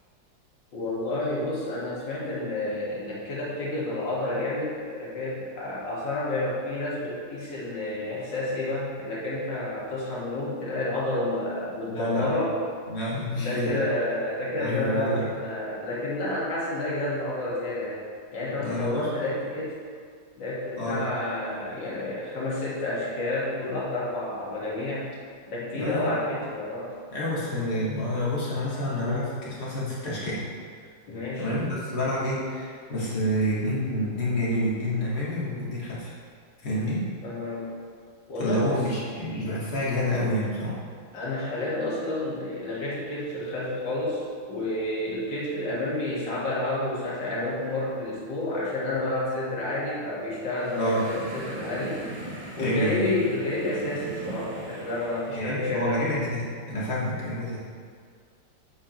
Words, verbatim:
والله بص، انا سمعت ان انك كده بتجهد العضله جامد، فكده اصلا بي- في ناس بتقيس ان احساس ايه بقى، انك انت تصحى من النوم تلاقي العضله م- لا لا متدمره. لا ده مش كده، ده كده ايوه لا فعلا لا انت. لكن لا، انا حاسس ان ده اجهاد العضله زياده يعني. يعني انت مثلا لو ايوه رحت لعبت كتف، لعبت بتاع اه يعني خمس ست اشكال كل واحده اربع مجاميع، ده لا كتير قوي لا على الكتف يا راجل. ايوه بس يعني ما- بص انا مثلا انا بلعب في الكتف مثلا ست اشكال. ماشي. تمام بس بلعب ايه؟ بس اتنين اتنين جانبي واتنين امامي واتنين خلفي. فاهمني؟ أه. فاللي والله هو بص، مش مش بحسها اجهاد قوي يعني بصراحه. انا حاليا اصلا لغيت الكتف الخلفي خالص، والكتف الامامي ساعات بلعبه وساعات لا، يعني ممكن مره في الاسبوع عشان انا بلعب صدر عالي فبيشتغل معايا اه تمارين صدر عالي. ايوه ايوه والجانبي الجانبي اساسي بصراحه، يعني ده ما فيش حد ماشي، هو جانبي اساسي. انا فاهمك جانبي اساسي.